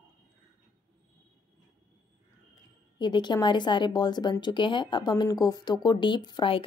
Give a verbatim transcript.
ये देखिए हमारे सारे बॉल्स बन चुके हैं। अब हम इन कोफ्तों को डीप फ्राई